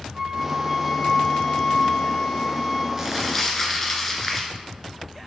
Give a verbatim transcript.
(no speech)